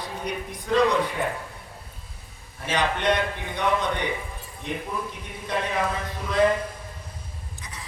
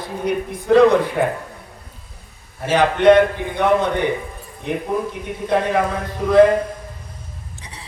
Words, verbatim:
हे तिसरं वर्ष आहे आणि आपल्या किनगाव मध्ये एकूण किती ठिकाणी रामायण सुरू आहे?